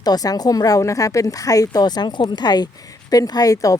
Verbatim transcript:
ต่อสังคมเรานะคะเป็นภัยต่อสังคมไทยเป็นภัยต่อ